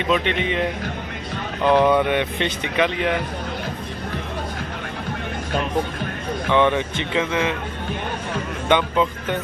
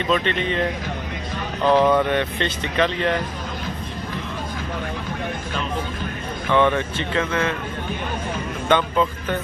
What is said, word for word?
बोटी ली है और फिश टिक्का लिया है और चिकन दम पुख्त